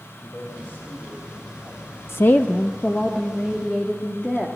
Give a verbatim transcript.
Save them, they'll all be radiated and dead.